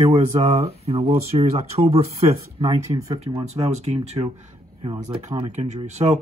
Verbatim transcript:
It was, uh, you know, World Series, October fifth, nineteen fifty-one. So that was game two, you know, his iconic injury. So